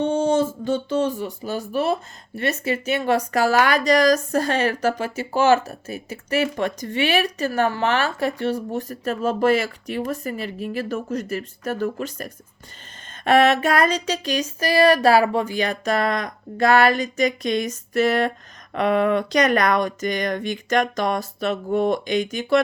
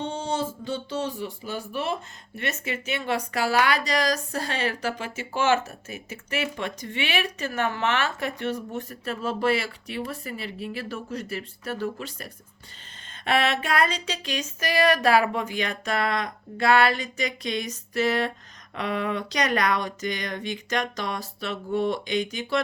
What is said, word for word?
du tuzus lazdų, dvi skirtingos kaladės ir ta pati korta. Tai tik tai patvirtina man, kad jūs būsite labai aktyvus, energingi, daug uždirbsite, daug užseksis. Galite keisti darbo vietą, galite keisti keliauti, vykti atostogų, eiti į